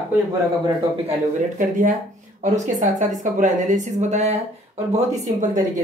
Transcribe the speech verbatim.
आपको ये पूरा का पूरा टॉपिक एलेबोरेट कर दिया है और उसके साथ साथ इसका पूरा एनालिसिस बताया है और बहुत ही सिंपल तरीके